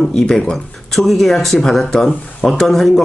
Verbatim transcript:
이백 원. 초기 계약 시 받았던 어떤 할인과